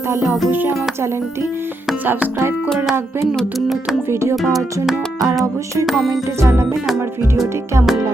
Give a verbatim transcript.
তাহলে অবশ্যই আমার চ্যানেলটি সাবস্ক্রাইব করে রাখবেন নতুন নতুন ভিডিও পাওয়ার জন্য। আর অবশ্যই কমেন্টে জানাবেন আমার ভিডিওটি কেমন লাগে।